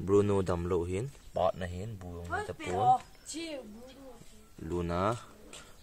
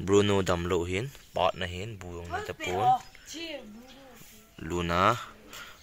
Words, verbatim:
Bruno damlo hin part na hin buong na tapon Luna